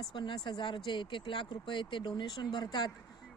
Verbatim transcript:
पन्नास हजार जे एक एक लाख रुपये ते डोनेशन भरतात